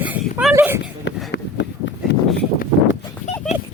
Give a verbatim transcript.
Mali.